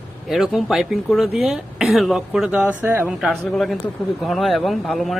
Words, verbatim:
এরকম পাইপিং করে দিয়ে লক করে দেওয়া আছে এবং টার্সেলগুলো কিন্তু খুবই ঘন এবং ভালো মানের।